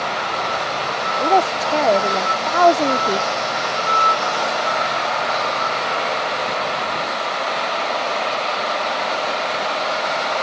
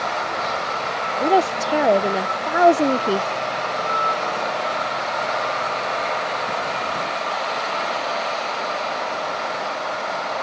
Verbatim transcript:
Let us tread in a thousand feet.